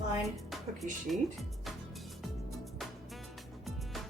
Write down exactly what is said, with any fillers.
line cookie sheet.